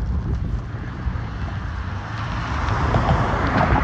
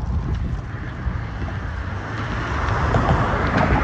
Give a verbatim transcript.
(no speech)